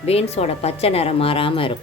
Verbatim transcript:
பீன்ஸோட பச்சை நிறம் மாறாமல் இருக்கும்.